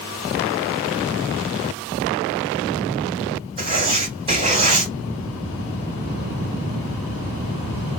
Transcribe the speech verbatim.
(no speech)